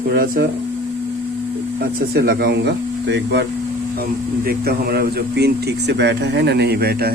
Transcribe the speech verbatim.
थोड़ा सा अच्छे से लगाऊंगा। तो एक बार हम देखता हूँ हमारा जो पिन ठीक से बैठा है ना नहीं बैठा है।